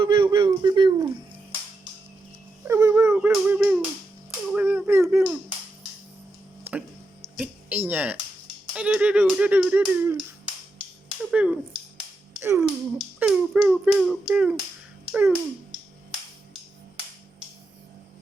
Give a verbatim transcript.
ไอ้เนี่ยดูดูดูดูดูดูดูปิ้วปิ้วปิ้วปิ้วปิ้วปิ้ว